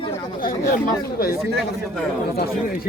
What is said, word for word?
মাছ